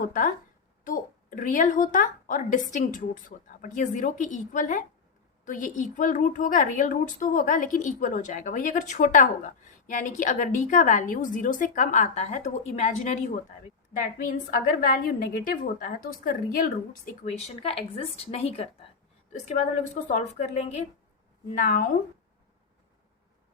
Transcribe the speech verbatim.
होता तो रियल होता और डिस्टिंक्ट रूट्स होता, बट ये जीरो के इक्वल है तो ये इक्वल रूट होगा, रियल रूट्स तो होगा लेकिन इक्वल हो जाएगा। वही अगर छोटा होगा, यानी कि अगर डी का वैल्यू जीरो से कम आता है तो वो इमेजिनरी होता है। दैट मीन्स अगर वैल्यू नेगेटिव होता है तो उसका रियल रूट्स इक्वेशन का एग्जिस्ट नहीं करता है। तो इसके बाद हम लोग इसको सॉल्व कर लेंगे। नाउ